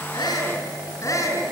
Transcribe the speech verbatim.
(no speech)